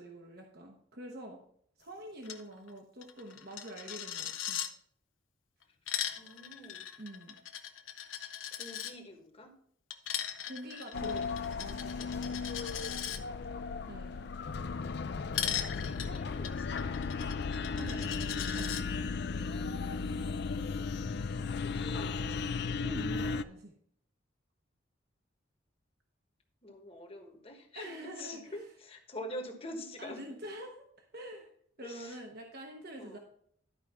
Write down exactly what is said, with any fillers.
이거를 약간. 그래서 성인이 되고 나서 조금 맛을 알게 된 것 같아. 음. 음. 고기류인가? 고기가 들어가. 너무 어려운데? 지금 전혀 좁혀지지가 않아. 진짜? 그러면은 약간 힌트를 주자.